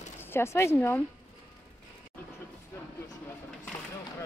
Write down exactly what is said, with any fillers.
Сейчас возьмем.